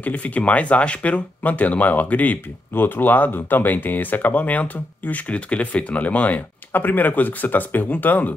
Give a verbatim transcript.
que ele fique mais áspero, mantendo maior gripe. Do outro lado, também tem esse acabamento e o escrito que ele é feito na Alemanha. A primeira coisa que você está se perguntando